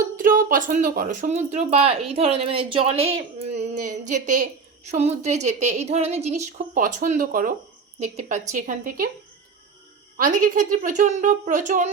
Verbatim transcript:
সমুদ্র পছন্দ করো, সমুদ্র বা এই ধরনের মানে জলে যেতে, সমুদ্রে যেতে, এই ধরনের জিনিস খুব পছন্দ করো দেখতে পাচ্ছি এখান থেকে। অনেকের ক্ষেত্রে প্রচণ্ড প্রচণ্ড